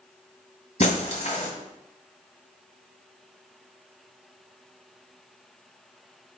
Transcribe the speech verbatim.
(no speech)